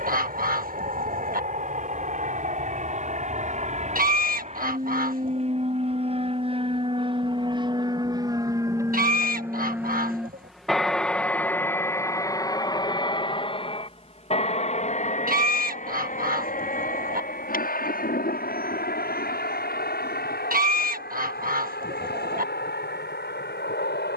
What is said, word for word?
(no speech)